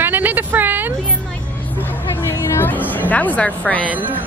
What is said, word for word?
Run into the friend. Being like super pregnant, you know? That was our friend.